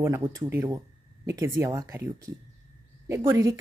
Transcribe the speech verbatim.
wona guturirwo ni Kezia wa Kariuki. Niguririka